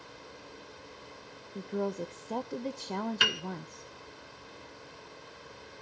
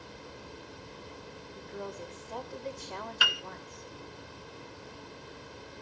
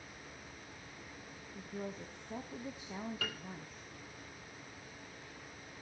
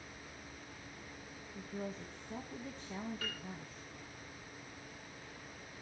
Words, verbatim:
The girls accepted the challenge at once.